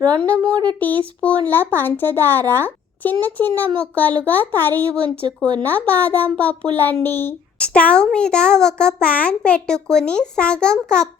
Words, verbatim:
రెండు మూడు టీ స్పూన్ల పంచదార, చిన్న చిన్న ముక్కలుగా తరిగి ఉంచుకున్న బాదం పప్పులండి. స్టవ్ మీద ఒక ప్యాన్ పెట్టుకుని సగం కప్పు